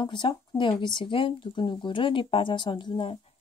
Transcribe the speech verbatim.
그죠? 근데 여기 지금 누구누구를 이 빠져서 누나